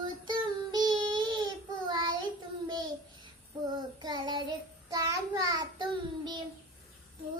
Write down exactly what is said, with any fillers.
പൂത്തുമ്പി പൂവാലി തുമ്പി പൂക്കളൊരുക്കാൻ വാത്തുമ്പി